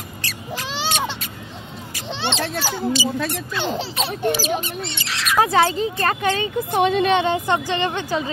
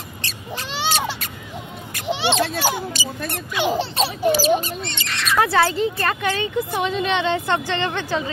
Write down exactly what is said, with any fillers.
जाएगी क्या करेगी कुछ समझ नहीं आ रहा है, सब जगह पे चल रही